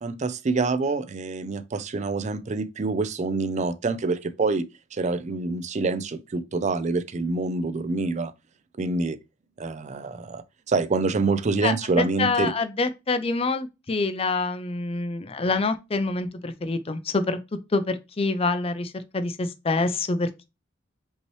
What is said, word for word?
Fantasticavo e mi appassionavo sempre di più, questo ogni notte, anche perché poi c'era il un silenzio più totale, perché il mondo dormiva. Quindi, ehm, sai quando c'è molto Eh, a silenzio la mente detta ri a detta di molti la mhmm, la notte è il momento preferito, soprattutto per chi va alla ricerca di se stesso, per chi